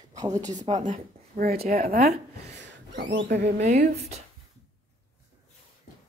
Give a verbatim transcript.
Apologies about the radiator there. That will be removed.